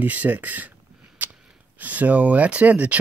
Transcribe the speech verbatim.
six. So that's it. The